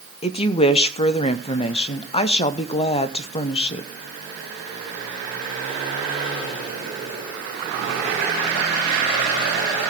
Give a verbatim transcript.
If you wish further information, I shall be glad to furnish it.